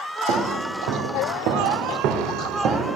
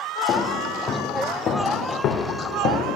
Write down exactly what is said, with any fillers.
(no speech)